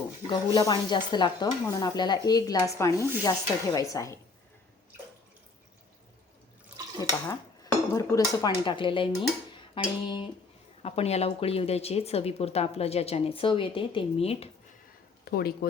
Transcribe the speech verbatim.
गहूला पाणी जास्त लागतं म्हणून आपल्याला एक ग्लास पाणी जास्त ठेवायचं आहे. हे पहा, भरपूर असं पाणी टाकलेलं आहे मी. आणि आपण याला उकळी येऊ द्यायची. चवीपुरतं आपलं ज्याच्याने चव येते ते मीठ, थोडी को